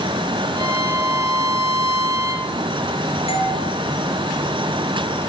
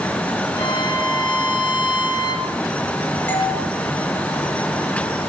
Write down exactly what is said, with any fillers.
(no speech)